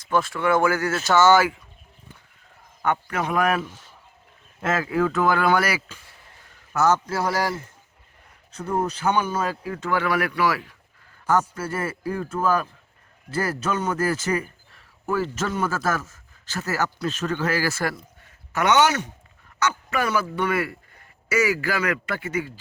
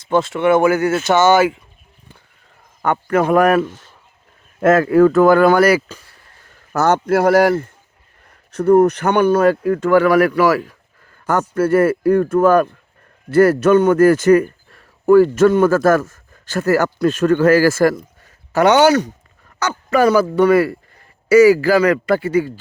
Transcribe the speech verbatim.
স্পষ্ট করে বলে দিতে চাই, আপনি হলেন এক ইউটিউবারের মালিক। আপনি হলেন শুধু সামান্য এক ইউটিউবারের মালিক নয়, আপনি যে ইউটিউবার যে জন্ম দিয়েছে ওই জন্মদাতার সাথে আপনি শরীক হয়ে গেছেন, কারণ আপনার মাধ্যমে এই গ্রামের প্রাকৃতিক